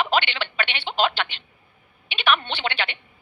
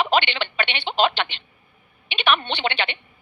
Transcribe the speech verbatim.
अब और डिटेल में पढ़ते हैं इसको और जानते हैं। इनके काम मोस्ट इंपोर्टेंट क्या थे